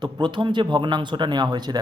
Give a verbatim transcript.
তো প্রথম যে ভগ্নাংশটা নেওয়া হয়েছে